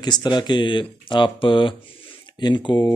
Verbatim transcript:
किस तरह के आप इनको